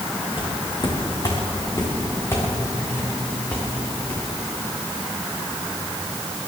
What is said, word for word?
(no speech)